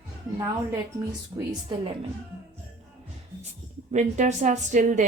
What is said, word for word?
Now let me squeeze the lemon. Winters are still there.